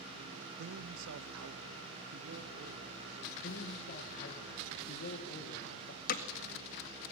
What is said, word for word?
bringing himself out. Bringing himself out.